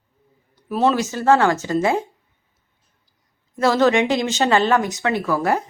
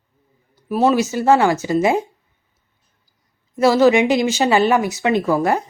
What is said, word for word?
மூணு விசில் தான் நான் வச்சுருந்தேன். இதை வந்து ஒரு ரெண்டு நிமிஷம் நல்லா மிக்ஸ் பண்ணிக்கோங்க.